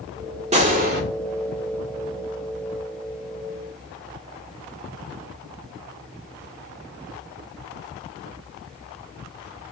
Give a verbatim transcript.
(no speech)